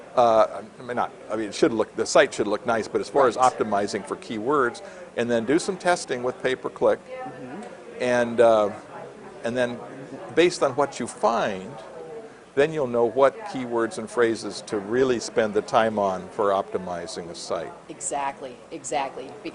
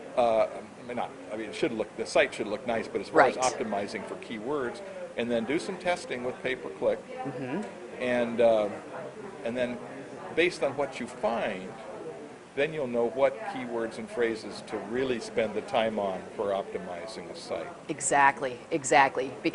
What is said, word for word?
Uh, I mean, not, I mean, it should look, the site should look nice, but as far right. as optimizing for keywords, and then do some testing with pay-per-click, mm-hmm. and uh, and then based on what you find, then you'll know what keywords and phrases to really spend the time on for optimizing a site. Exactly, exactly.